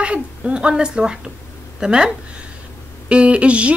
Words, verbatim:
واحد ومؤنث لوحده. تمام. إيه الجيم